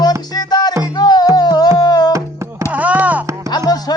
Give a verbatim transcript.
বংশীদারি গো আহা আলো